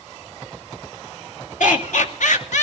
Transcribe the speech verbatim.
(no speech)